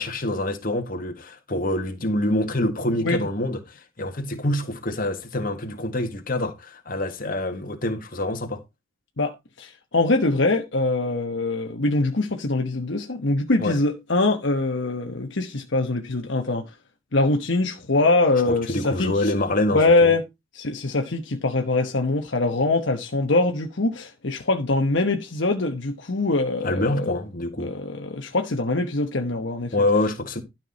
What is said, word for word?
chercher dans un restaurant pour lui pour, heu, lui lui montrer le premier cas Oui. dans le monde et en fait, c'est cool, je trouve que ça ça met un peu du contexte, du cadre à la s hem, au thème, je trouve ça vraiment sympa. Bah, en vrai de vrai, heu, oui, donc du coup, je crois que c'est dans l'épisode deux ça? Donc du coup, Ouais. épisode un, heu, qu'est-ce qui se passe dans l'épisode un? Enfin, la routine, je crois, Je crois que heu, tu c'est sa découvres fille Joël et qui Marlène, hein, surtout. ouais, c'est c'est sa fille qui part réparer sa montre, elle rentre, elle s'endort du coup et je crois que dans le même épisode, du coup, heu Elle meurt, je crois, hein, du coup. heu, je crois que c'est dans le même épisode qu'elle meurt, ouais, en Ouais, effet. ouais, ouais, je crois que c'est